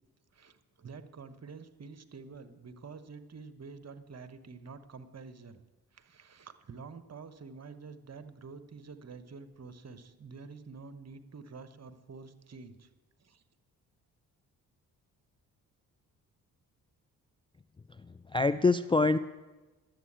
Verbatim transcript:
That confidence feels stable because it is based on clarity, not comparison. Long talks remind us that growth is a gradual process. There is no need to rush or force change. At this point,